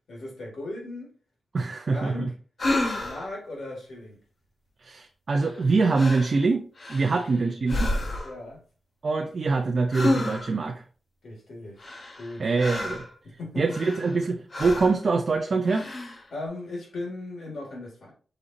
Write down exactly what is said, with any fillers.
Das ist der Gulden, Frank, Mark oder Schilling? Also wir haben den Schilling, wir hatten den Schilling. Ja. Und ihr hattet natürlich die deutsche Mark. Richtig. Hey. Jetzt wird es ein bisschen. Wo kommst du aus Deutschland her? Ähm, ich bin in Nordrhein-Westfalen.